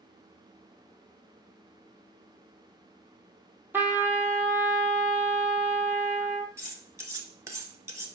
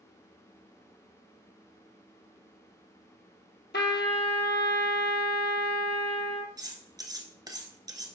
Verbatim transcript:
(no speech)